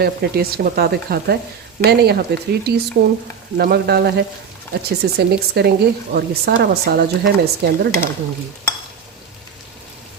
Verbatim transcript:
अपने टेस्ट के मुताबिक खाता है। मैंने यहाँ पे थ्री टीस्पून नमक डाला है। अच्छे से इसे मिक्स करेंगे और ये सारा मसाला जो है मैं इसके अंदर डाल दूँगी।